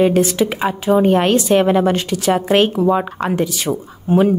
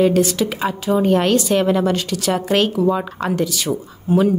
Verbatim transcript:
District അറ്റോർണിയായി സേവനമനുഷ്ഠിച്ച Craig what അന്തരിച്ചു. മുൻ